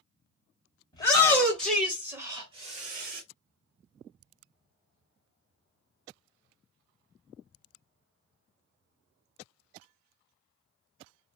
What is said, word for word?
Oh, jeez!